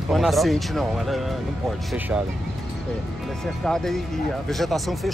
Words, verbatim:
Uma nascente não, ela não pode. Fechada. É, ela é cercada e, e a vegetação fechada.